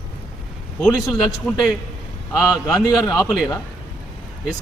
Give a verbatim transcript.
పోలీసులు తలుచుకుంటే ఆ గాంధీ గారిని ఆపలేరా?